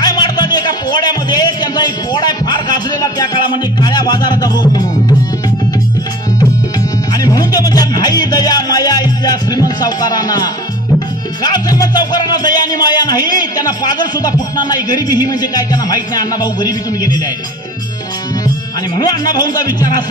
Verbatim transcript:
काय मारतात एका पोवाड्यामध्ये, त्यांचा एक पोवाडा फार गाजलेला त्या काळामध्ये, काळ्या बाजाराचा रोग म्हणून. आणि म्हणून ते म्हणतात नाही दया माया इथल्या श्रीमंत सावकारांना. का श्रीमंत सावकारांना दया आणि माया नाही? त्यांना पाजर सुद्धा फुटणार नाही. गरिबी ही म्हणजे काय त्यांना माहित नाही. अण्णाभाऊ गरिबीतून गेलेले आहेत आणि म्हणून अण्णाभाऊंचा विचार हा